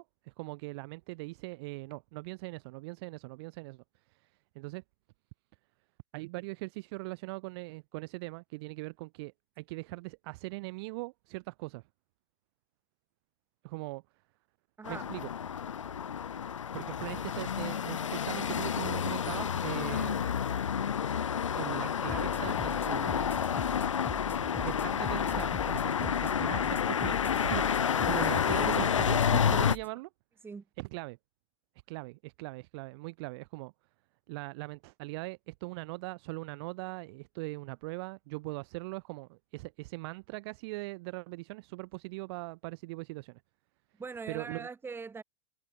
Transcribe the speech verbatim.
es como que la mente te dice, eh, no, no pienses en eso, no pienses en eso, no pienses en eso. Entonces, hay varios ejercicios relacionados con, eh, con ese tema que tiene que ver con que hay que dejar de hacer enemigo ciertas cosas. Es como, me explico. Por ejemplo, en este examen que tú comentabas, eh, llamarlo, sí. Es clave, es clave, es clave, es clave, muy clave. Es como la, la mentalidad de esto es una nota, solo una nota, esto es una prueba, yo puedo hacerlo. Es como ese, ese mantra casi de, de repetición es súper positivo pa, para ese tipo de situaciones. Bueno, Pero yo la verdad lo... es que